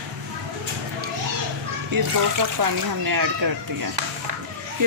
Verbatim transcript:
ये दो कप पानी हमने ऐड कर दिया। ये